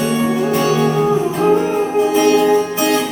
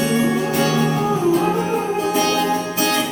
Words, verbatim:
(no speech)